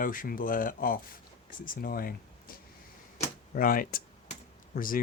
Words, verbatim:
motion blur off because it's annoying. Right, resume.